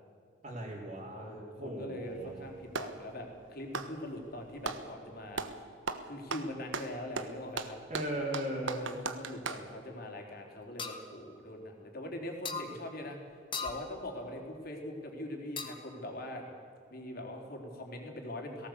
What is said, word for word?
อะไรวะคนก็เลยค่อนข้างผิดหวังแล้วแบบคลิปมันเพิ่งมาหลุดตอนที่แบบก่อนจะมาคือคิวมันนานแล้วอะไรอย่างเงี้ยครับเออเขาจะมารายการเขาก็เลยแบบโอ้โดนหนักเลยแต่ว่าเดี๋ยวนี้คนเด็กชอบเยอะนะแต่ว่าต้องบอกกับในกลุ่ม Facebook ดับเบิลยู ดับเบิลยู อี นะคนแบบว่ามีแบบว่าคนคอมเมนต์กันเป็นร้อยเป็นพัน